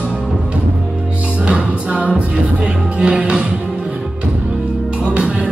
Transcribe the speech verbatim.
Sometimes you're thinking